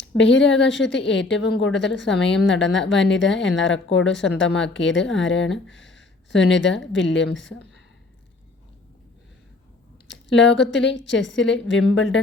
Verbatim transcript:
ബഹിരാകാശത്ത് ഏറ്റവും കൂടുതൽ സമയം നടന്ന വനിത എന്ന റെക്കോർഡ് സ്വന്തമാക്കിയത് ആരാണ്? സുനിത വില്യംസ്. ലോകത്തിലെ ചെസ്സിലെ വിംബിൾഡൺ